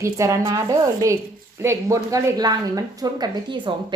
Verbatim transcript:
พิจารณาเด้อเลขเลขบนกับเลขล่างนี่มันชนกันไปที่สอง